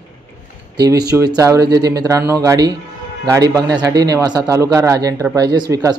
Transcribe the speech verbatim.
तेवीस चोवीसचा ॲव्हरेज देते मित्रांनो गाडी गाडी बघण्यासाठी नेवासा तालुका राज एंटरप्राइजेस विकास